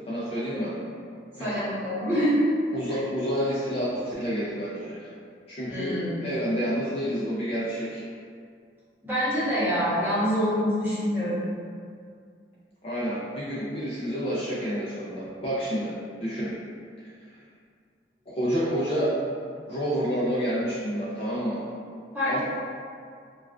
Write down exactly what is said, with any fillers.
Sana söyleyeyim mi? Söyle bakalım. Uza uzay istilasıyla geldi bence. Çünkü Hmm. evrende yalnız değiliz. Bu bir gerçek. Bence de ya. Yalnız olduğumuzu düşünmüyorum. Aynen. Bir gün birisi bize ulaşacak eninde sonunda. Bak şimdi. Düşün. Koca koca roverlarla gelmiş bunlar, tamam mı? Pardon?